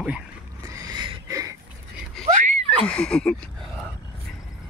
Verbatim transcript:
Wow.